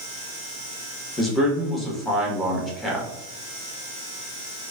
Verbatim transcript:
Miss Burton was a fine large cat.